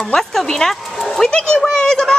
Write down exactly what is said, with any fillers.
From West Covina. We think he weighs about